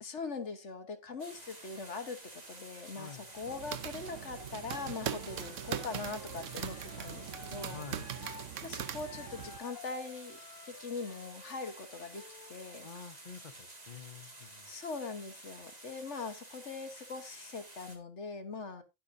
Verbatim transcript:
そうなんですよ。で、仮眠室っていうのがあるってことで、まあ、はい、そこが取れなかったら、まあ、ホテル行こうかなとかって思ってたんですけど、はい、まあ、そこをちょっと時間帯的にも入ることができて、ああ、そういうことですね。そうなんですよ。で、まあ、そこで過ごせたので、まあ、